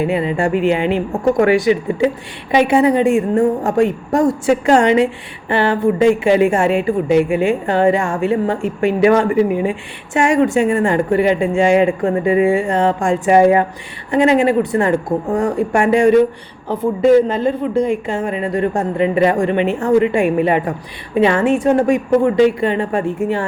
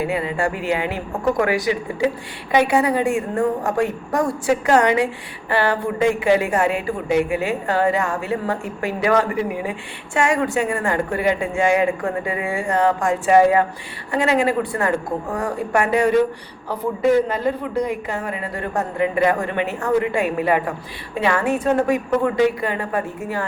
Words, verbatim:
ബിരിയാണിയാണ് കേട്ടോ. ആ ബിരിയാണിയും ഒക്കെ കുറേശ്ശെ എടുത്തിട്ട് കഴിക്കാൻ അങ്ങോട്ട് ഇരുന്നു. അപ്പോൾ ഇപ്പം ഉച്ചക്കാണ് ഫുഡ് കഴിക്കൽ, കാര്യമായിട്ട് ഫുഡ് കഴിക്കൽ. രാവിലെ അമ്മ ഇപ്പം എൻ്റെ മാതിരി തന്നെയാണ്, ചായ കുടിച്ച് അങ്ങനെ നടക്കും. ഒരു കട്ടൻ ചായ, ഇടയ്ക്ക് വന്നിട്ടൊരു പാൽ ചായ, അങ്ങനെ അങ്ങനെ കുടിച്ച് നടക്കും. ഇപ്പാൻ്റെ ഒരു ഫുഡ്, നല്ലൊരു ഫുഡ് കഴിക്കുക എന്ന് പറയുന്നത് ഒരു പന്ത്രണ്ടര ഒരു മണി ആ ഒരു ടൈമിലാട്ടോ. അപ്പോൾ ഞാൻ നീച്ച് വന്നപ്പോൾ ഇപ്പോൾ ഫുഡ് കഴിക്കുകയാണ്. അപ്പോൾ അധികം ഞാൻ